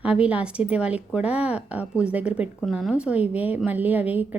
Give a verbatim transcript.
అవి last year దివాళీకి కూడా పూజ దగ్గర పెట్టుకున్నాను. సో ఇవే మళ్ళీ అవి ఇక్కడ